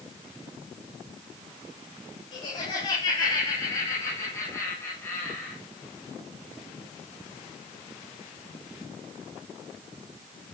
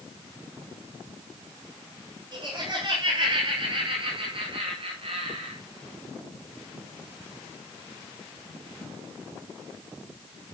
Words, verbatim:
(no speech)